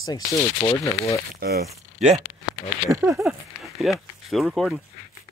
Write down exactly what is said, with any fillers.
This thing's still recording or what? Uh, yeah. Okay. Yeah, still recording.